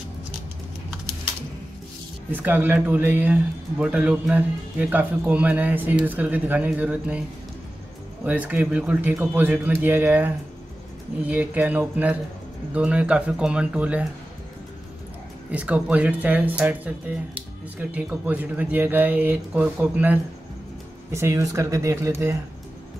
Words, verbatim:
इसका अगला टूल है ये बोतल ओपनर। ये काफ़ी कॉमन है, इसे यूज़ करके दिखाने की ज़रूरत नहीं। और इसके बिल्कुल ठीक अपोजिट में दिया गया है ये कैन ओपनर। दोनों ही काफ़ी कॉमन टूल है। इसका अपोजिट साइड चलते हैं। इसके ठीक अपोजिट में दिया गया है एक कॉर्क ओपनर। इसे यूज़ करके देख लेते हैं।